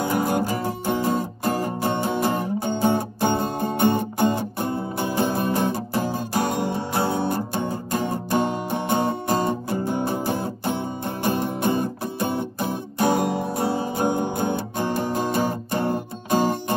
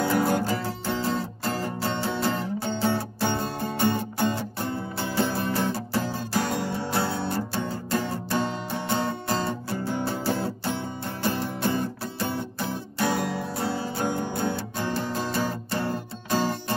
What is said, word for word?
(no speech)